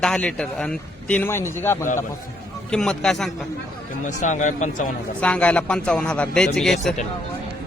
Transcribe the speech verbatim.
दहा लिटर आणि तीन महिन्याची गाभण तपासून. किंमत काय सांगता? किंमत सांगाय पंचावन्न हजार. सांगायला पंचावन्न हजार. द्यायची घ्यायचं